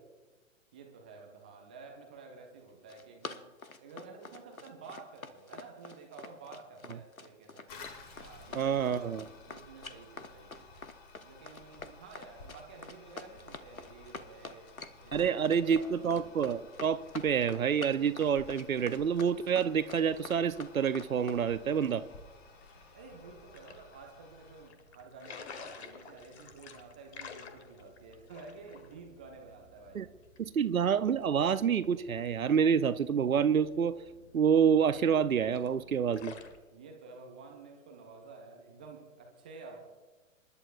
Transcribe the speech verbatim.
ये तो है मतलब हाँ लैब में थोड़ा एग्रेसिव होता है कि एकदम सबसे बात कर रहे हो है ना, तुमने देखा होगा बात कर रहे हैं इस तरीके से। हाँ अरे अरिजीत तो टॉप टॉप पे है भाई, अरिजीत तो ऑल टाइम फेवरेट है। मतलब वो तो यार देखा जाए तो सारे सब तरह के सॉन्ग बना देता है बंदा। उसकी गा मतलब आवाज़ में ही कुछ है यार, मेरे हिसाब से तो भगवान ने उसको वो आशीर्वाद दिया है उसकी आवाज़ में।